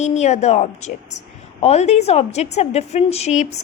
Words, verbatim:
any other objects. All these objects have different shapes,